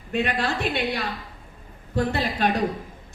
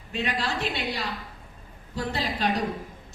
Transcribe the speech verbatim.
ಬೆರಗಾದಿನಯ್ಯ ಗೊಂದಲಕ್ಕಾಡು